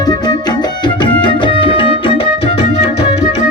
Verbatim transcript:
(no speech)